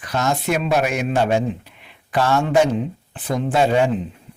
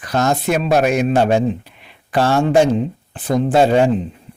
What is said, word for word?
ഹാസ്യം പറയുന്നവൻ, കാന്തൻ സുന്ദരൻ,